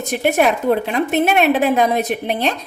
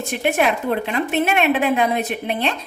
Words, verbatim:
വെച്ചിട്ട് ചേർത്ത് കൊടുക്കണം. പിന്നെ വേണ്ടത് എന്താണെന്ന് വെച്ചിട്ടുണ്ടെങ്കിൽ